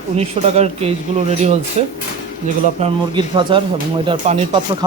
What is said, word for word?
উনিশশো টাকার কেজগুলো রেডি হচ্ছে, যেগুলো আপনার মুরগির খাঁচার এবং এটার পানির পাত্র